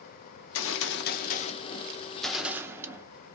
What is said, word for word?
(no speech)